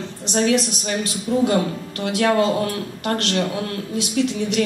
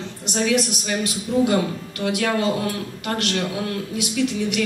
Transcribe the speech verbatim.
завесы своим супругам, то дьявол, он также, он не спит и не дремлет.